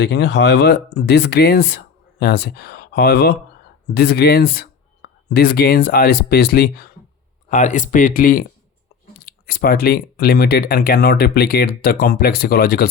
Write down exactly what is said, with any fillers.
देखेंगे however this grains, यहाँ से however this grains this gains are specially are specially sparely limited and cannot replicate the complex ecological